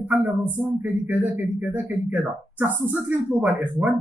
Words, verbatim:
حل الرسوم كذي كذا كذي كذا كذي كذا. تخصصات اللي مطلوبه الاخوان